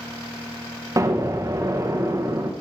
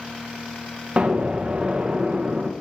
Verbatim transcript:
(no speech)